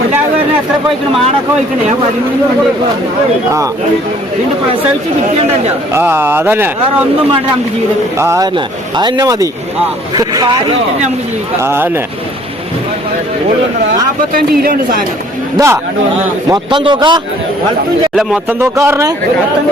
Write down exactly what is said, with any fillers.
എത്ര പോയിക്കണ മാടൊക്കെ പോയിക്കണേ പതിമൂന്ന് ഇതിന്റെ പ്രസവിച്ച് കിട്ടിയണ്ടല്ലോ. ആ അതന്നെ വേറെ ഒന്നും വേണ്ട നമുക്ക് ജീവിതം. ആ തന്നെ അതന്നെ മതി. നമുക്ക് ജീവിക്കാം. ആ തന്നെ നാപ്പത്തഞ്ച് കിലോ ഉണ്ട് സാധനം. ഇതാ മൊത്തം തൂക്ക മൊത്തം തൂക്ക പറഞ്ഞേ.